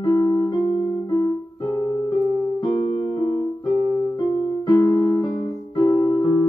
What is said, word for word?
(no speech)